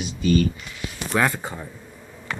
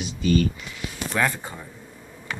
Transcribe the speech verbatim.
is the graphic card.